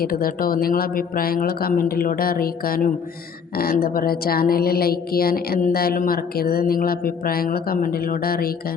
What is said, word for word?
ചെയ്യരുത് കേട്ടോ. നിങ്ങളെ അഭിപ്രായങ്ങൾ കമൻറ്റിലൂടെ അറിയിക്കാനും എന്താ പറയുക ചാനൽ ലൈക്ക് ചെയ്യാൻ എന്തായാലും മറക്കരുത്. നിങ്ങളെ അഭിപ്രായങ്ങൾ കമൻറ്റിലൂടെ അറിയിക്കാൻ